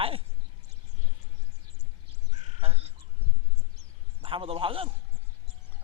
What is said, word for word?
محمد ابو حجر